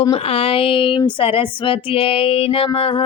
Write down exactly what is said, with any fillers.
ओम ऐं सरस्वत्यै नमः।